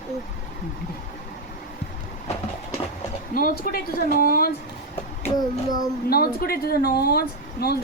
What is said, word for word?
Knows कुठे तुझं? Nose nose कुठे तुझं? Nose nose